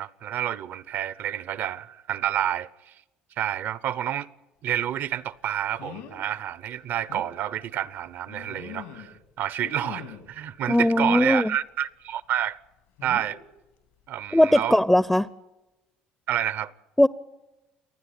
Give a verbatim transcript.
เนาะแล้วถ้าเราอยู่บนแพเล็กๆนี่ก็จะอันตรายใช่ก็ก็คงต้องเรียนรู้วิธีการตกปลาครับผมอืมหาอาหารให้ได้ก่อนแล้วก็วิธีการหาน้ำในอืทะเลเนาะมเอาชีวิตรอดเหมือนอ๋ติดเกาะเลยอ่ะอน่ากลัวมากใช่อืมกลัวติดแล้วเกาะเหรอคะอะไรนะครับ กลัว